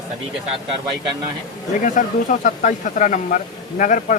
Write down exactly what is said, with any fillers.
सभी के साथ कार्रवाई करना है। लेकिन सर दो सौ सत्ताईस खसरा नंबर नगर